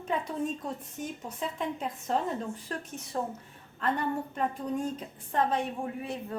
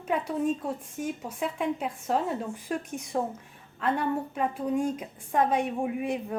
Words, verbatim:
platonique aussi pour certaines personnes. Donc ceux qui sont en amour platonique, ça va évoluer